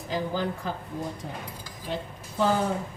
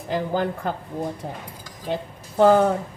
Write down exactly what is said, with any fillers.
and one cup water. Okay, for